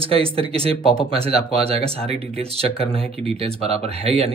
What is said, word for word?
इसका इस तरीके से पॉपअप मैसेज आपको आ जाएगा। सारी डिटेल्स चेक करना है कि डिटेल्स बराबर है या नहीं।